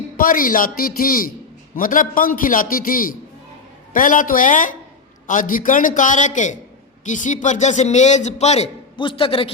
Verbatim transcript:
पर हिलाती थी, मतलब पंख हिलाती थी। पहला तो है अधिकरण कारक है, किसी पर जैसे मेज पर पुस्तक रखी